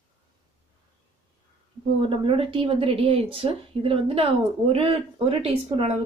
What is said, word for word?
இப்போ நம்மளோட டீ வந்து ரெடி ஆயிடுச்சு. இதில் வந்து நான் ஒரு ஒரு டீஸ்பூன் அளவுக்கு